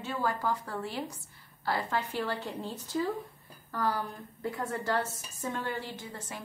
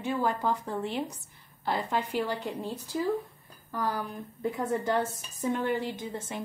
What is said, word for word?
I do wipe off the leaves uh, if I feel like it needs to, um, because it does similarly do the same